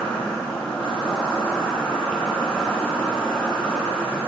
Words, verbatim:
(no speech)